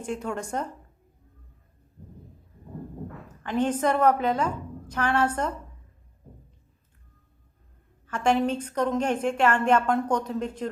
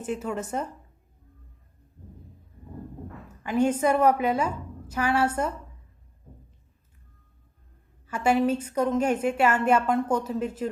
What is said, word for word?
थोडंसं आणि हे सर्व आपल्याला छान असं हाताने मिक्स करून घ्यायचे। त्याआधी आपण कोथिंबीर